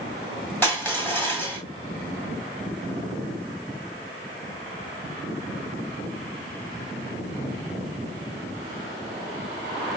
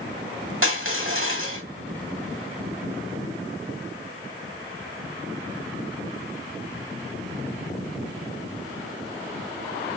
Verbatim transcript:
(no speech)